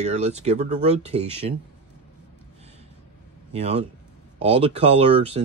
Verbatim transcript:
Let's give her the rotation. You know, all the colors and